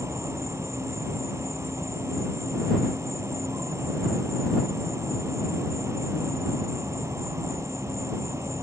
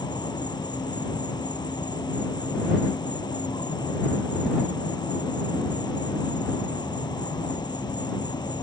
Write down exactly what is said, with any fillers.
(no speech)